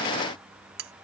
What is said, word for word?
(no speech)